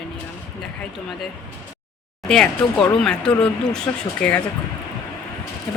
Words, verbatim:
নিলাম দেখাই তোমাদের। এত গরম, এত রোদ্দুর, সব শুকিয়ে গেছে।